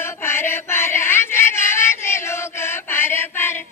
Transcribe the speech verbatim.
फार फार आमच्या गावातले लोक फार फार